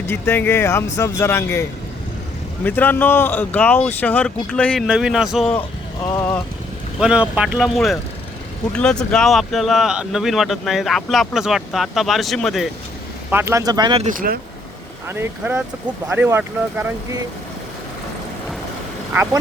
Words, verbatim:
जीतेंगे हम सब जरांगे. मित्रांनो, गाव शहर कुठलंही नवीन असो, पण पाटलामुळे कुठलंच गाव आपल्याला नवीन वाटत नाही, आपलं आपलंच वाटतं. आत्ता बार्शीमध्ये पाटलांचं बॅनर दिसलं आणि खरंच खूप भारी वाटलं, कारण की आपण